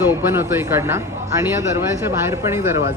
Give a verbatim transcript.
open होतो इकडनं आणि या दरवाजाच्या बाहेर पण एक दरवाजा